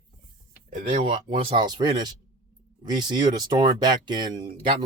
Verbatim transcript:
And then once I was finished, V C U would have stormed back and got me